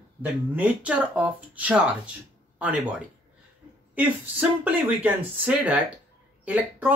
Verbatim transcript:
the nature of charge on a body. If simply we can say that electron